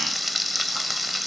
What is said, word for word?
(no speech)